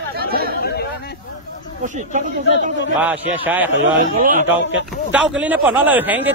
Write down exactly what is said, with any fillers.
ba xe sai phải rau kết rau cái lên nó bỏ nó là hẹn